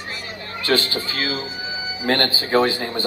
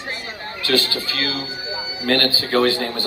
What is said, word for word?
just a few minutes ago. His name was